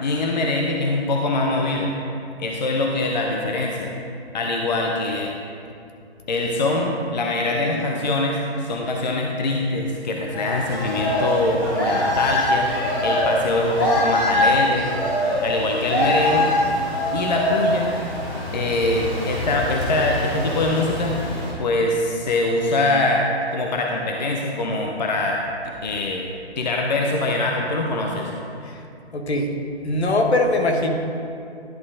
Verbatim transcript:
Y en el merengue es un poco más movido. Eso es lo que es la diferencia. Al igual que el son, la mayoría de las canciones son canciones tristes que reflejan sentimientos como la nostalgia, el paseo es un poco más alegre, al igual que el merengue. Y la puya, eh, esta, esta, este tipo de música pues se usa como para competencias, como para eh, tirar versos vallenatos. ¿Tú los conoces? Ok, no, pero me imagino.